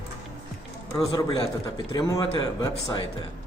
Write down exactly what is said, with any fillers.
Розробляти та підтримувати веб-сайти.